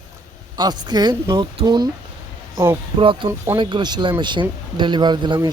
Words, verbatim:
আজকে নতুন ও পুরাতন অনেকগুলো সেলাই মেশিন ডেলিভারি দিলাম।